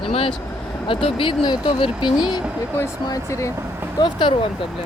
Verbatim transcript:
Понимаешь? А то бідної, то в Ірпіні якоїсь матері, то в Торонто, блін.